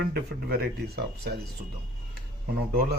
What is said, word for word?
different varieties of sarees చూద్దాం. మనం డోలా